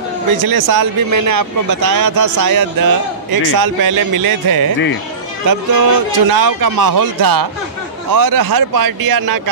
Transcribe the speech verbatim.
पिछले साल भी मैंने आपको बताया था, शायद एक साल पहले मिले थे जी। तब तो चुनाव का माहौल था और हर पार्टियां ना